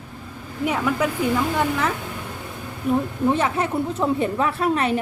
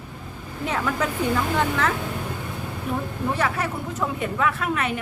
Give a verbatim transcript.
เนี่ยมันเป็นสีน้ำเงินนะหนูหนูอยากให้คุณผู้ชมเห็นว่าข้างในเนี่ย